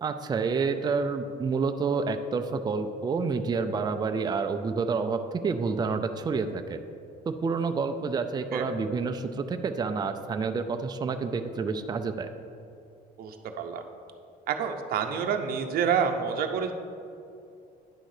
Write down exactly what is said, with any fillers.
আচ্ছা, এটার মূলত একতরফা গল্প, মিডিয়ার বাড়াবাড়ি আর অভিজ্ঞতার অভাব থেকে ভুল ধারণাটা ছড়িয়ে থাকে। তো পুরোনো গল্প যাচাই ওকে, করা, বিভিন্ন সূত্র থেকে জানা আর স্থানীয়দের কথা শোনা কিন্তু এক্ষেত্রে বেশ কাজে দেয়। বুঝতে পারলাম। এখন স্থানীয়রা নিজেরা মজা করে